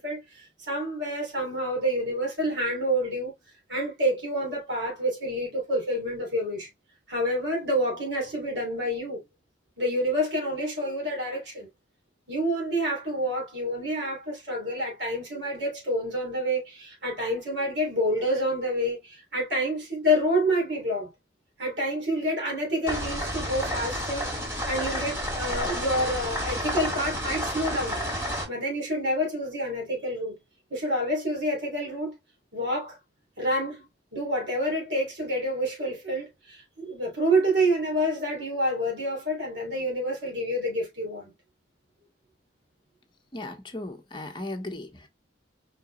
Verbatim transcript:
felt somewhere, somehow, the universe will handhold you and take you on the path which will lead to fulfillment of your wish. However, the walking has to be done by you. The universe can only show you the direction. You only have to walk, you only have to struggle. At times, you might get stones on the way, at times, you might get boulders on the way, at times, the road might be blocked. At times, you'll get unethical means to go faster, and you get uh, your uh, ethical part might slow down. But then you should never choose the unethical route. You should always choose the ethical route. Walk, run, do whatever it takes to get your wish fulfilled. Prove it to the universe that you are worthy of it, and then the universe will give you the gift you want. Yeah, true. I, I agree.